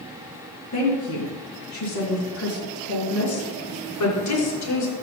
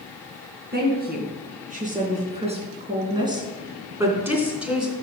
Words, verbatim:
"Thank you," she said with crisp coldness, "but distaste